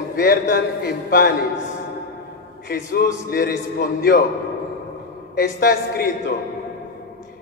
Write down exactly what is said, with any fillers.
conviertan en panes. Jesús le respondió: está escrito,